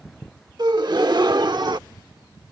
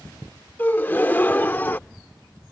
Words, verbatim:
(no speech)